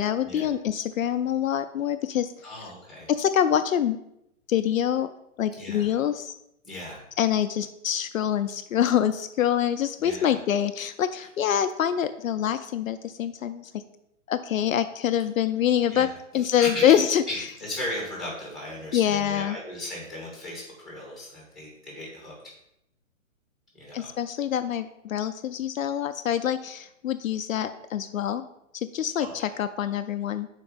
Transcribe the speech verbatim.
I would be on Instagram a lot more because it's like I watch a video, like reels, and I just scroll and scroll and scroll and I just waste my day. Like, yeah, I find it relaxing, but at the same time, it's like, okay, I could have been reading a book instead of this. Yeah, especially that my relatives use that a lot, so I'd like would use that as well to just like check up on everyone.